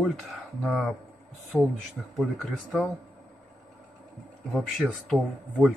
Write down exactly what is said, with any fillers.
вольт на солнечных поликристалл. Вообще сто вольт